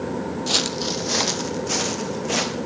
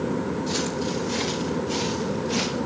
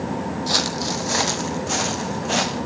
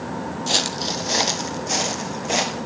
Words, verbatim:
(no speech)